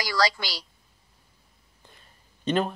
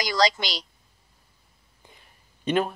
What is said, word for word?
You like me. You know what?